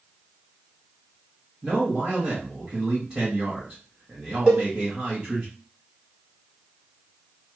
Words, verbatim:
No wild animal can leap ten yards, and they all make a high trajectory.